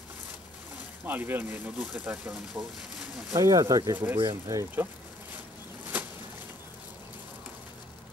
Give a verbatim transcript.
Mali veľmi jednoduché, také len po... A ja také kupujem, hej. Čo?